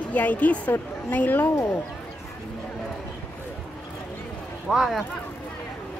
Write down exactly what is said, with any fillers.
ใหญ่ที่สุดในโลกว้าว